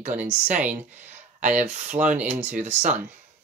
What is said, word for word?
gone insane and have flown into the sun.